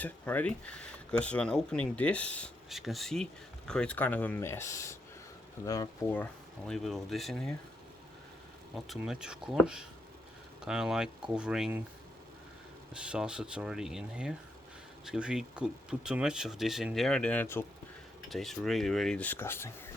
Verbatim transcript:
already, because when opening this, as you can see, it creates kind of a mess. So then I pour a little bit of this in here, not too much of course, kind of like covering the sauce that's already in here. So if you could put too much of this in there, then it will taste really really disgusting.